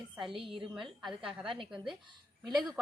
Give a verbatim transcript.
சளி இருமல் அதுக்காக தான் இன்றைக்கி வந்து மிளகு